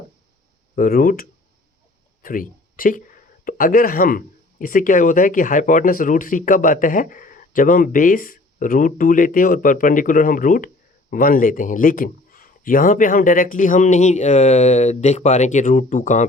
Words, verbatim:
Root three. ठीक, तो अगर हम इससे क्या होता है कि हाइपोटेनस रूट थ्री कब आता है, जब हम बेस रूट टू लेते हैं और परपेंडिकुलर हम रूट वन लेते हैं। लेकिन यहाँ पे हम डायरेक्टली हम नहीं आ, देख पा रहे हैं कि रूट टू कहाँ